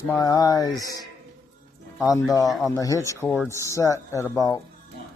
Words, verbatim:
My eyes on the on the hitch cord set at about